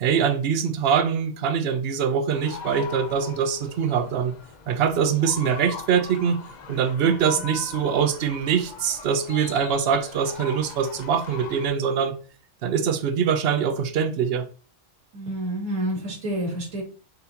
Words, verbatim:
Hey, an diesen Tagen kann ich an dieser Woche nicht, weil ich da das und das zu tun habe. Dann dann kannst du das 'n bisschen mehr rechtfertigen und dann wirkt das nicht so aus dem Nichts, dass du jetzt einfach sagst, du hast keine Lust, was zu machen mit denen, sondern dann ist das für die wahrscheinlich auch verständlicher. Mhm, mhm, verstehe, verstehe.